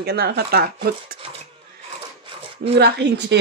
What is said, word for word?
Nakakatakot. Yung rocking chair.